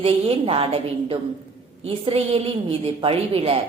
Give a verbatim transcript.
இதை ஏன் நாட வேண்டும்? இஸ்ரேலின் மீது பழிவிழ